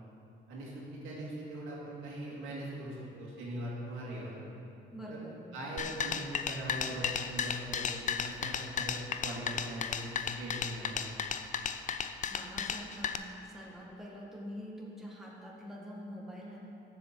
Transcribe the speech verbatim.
आणि सुट्टीच्या दिवशी तेवढं आपण काही मॅनेज करू शकतो शनिवार किंवा रविवार. तर बरोबर. काय म्हणजे करावं तुम्हाला काही सुट्टीच्या दिवशी क्वालिटी टाईम स्पेंड करण्यासाठी? मला असं वाटतं ना, सर्वात पहिलं तुम्ही तुमच्या हातातला जो मोबाईल आहे ना